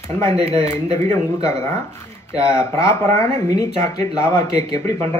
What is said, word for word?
நண்பா இந்த இந்த வீடியோ உங்களுக்காக தான் ப்ராப்பரான மினி சாக்லேட் லாவா கேக் எப்படி பண்ற